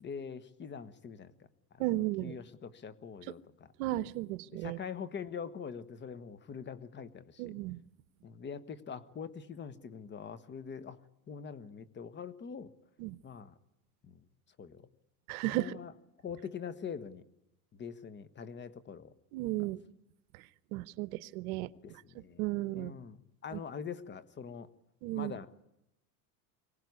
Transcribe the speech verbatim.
で、引き算していくじゃないですか。あの、うん給与所得者控除とか、はい、そうです社ね。会保険料控除ってそれもうフル額書いてあるうし、んうんで、やっていくと、あ、こうやって引き算していくんだ、あそれで、あ、こうなるのねって分かると、うんまあ、うんそうよ。基本は公的な制度に、ベースに足りないところうんまあそうですね。ですね。ううん。ん。あの、あれですか、その、うまんだ